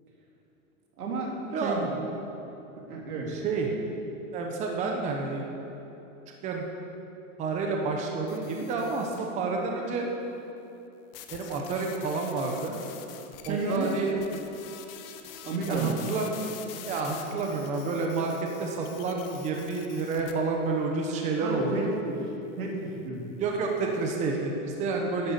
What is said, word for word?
Ama şey Ya evet. şey, yani mesela ben de hani küçükken fareyle başladığım gibi de ama aslında fareden önce benim Atari'm falan vardı. Ne Onda gördün? hani ya Amiga mı? hatırlam ya hatırlamıyorum ya böyle markette satılan yirmi liraya falan böyle ucuz şeyler Ha oluyordu. Tetris. Tetris diyorsun. Yok yok Tetris değil. Tetris değil yani böyle